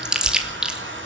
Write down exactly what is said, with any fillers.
(no speech)